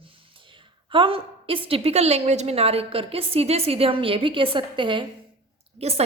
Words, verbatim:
हम इस typical language में ना रह करके सीधे सीधे हम ये भी कह सकते हैं कि